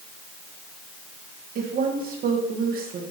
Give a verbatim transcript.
If one spoke loosely,